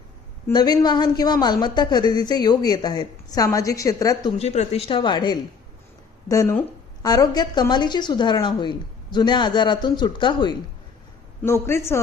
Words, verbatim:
नवीन वाहन किंवा मालमत्ता खरेदीचे योग येत आहेत. सामाजिक क्षेत्रात तुमची प्रतिष्ठा वाढेल. धनु, आरोग्यात कमालीची सुधारणा होईल. जुन्या आजारातून सुटका होईल. नोकरीत